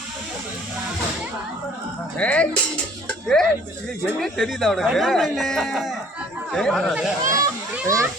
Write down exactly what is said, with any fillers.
என்ன தெரியுதா உனக்கு?